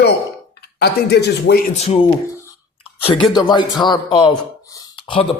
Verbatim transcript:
Yo, I think they're just waiting to, to get the right time of her departure.